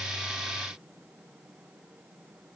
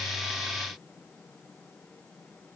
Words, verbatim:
(no speech)